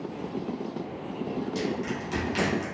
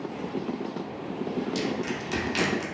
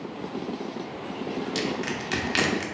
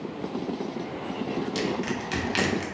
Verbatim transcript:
(no speech)